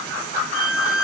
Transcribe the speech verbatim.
(no speech)